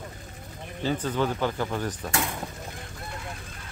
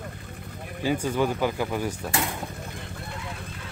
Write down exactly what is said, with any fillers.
pięćset złotych par kaparzysta.